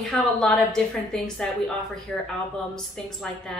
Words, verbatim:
We have a lot of different things that we offer here, albums, things like that.